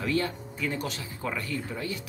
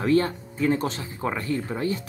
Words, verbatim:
Todavía tiene cosas que corregir, pero ahí está.